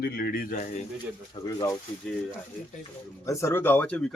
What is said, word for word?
ladies आहे, सगळे गावचे जे आहे सर्व गावाचे विकास